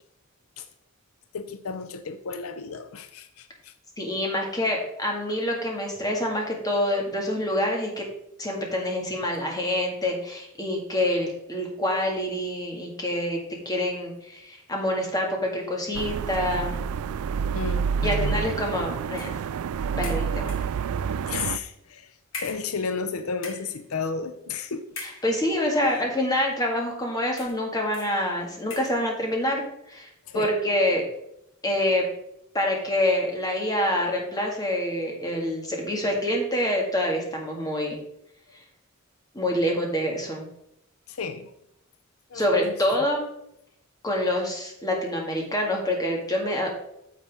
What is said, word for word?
Te quita mucho tiempo de la vida. Sí, más que a mí lo que me estresa más que todo de, de esos lugares es que siempre tenés encima a la gente y que el, el quality y que te quieren amonestar por cualquier cosita y al final es como, valente. El chileno sí tan necesitado. Pues sí, o sea, al final trabajos como esos nunca van a, nunca se van a terminar Sí. porque eh, para que la I A reemplace el servicio al cliente todavía estamos muy, muy lejos de eso. Sí. No, Sobre eso. todo con los latinoamericanos, porque yo me,